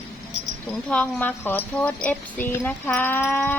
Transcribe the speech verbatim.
ถุงทองมาขอโทษ เอฟ ซี นะคะ